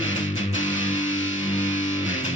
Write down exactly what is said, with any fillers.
(no speech)